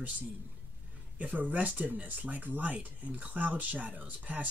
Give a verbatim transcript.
seen. If a restiveness like light and cloud shadows pass